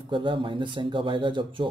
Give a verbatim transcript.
करना है, minus sign कब आएगा, जब जो